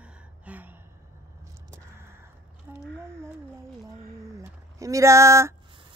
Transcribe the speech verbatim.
혜미라.